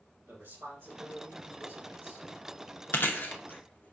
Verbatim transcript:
The responsibility is immense.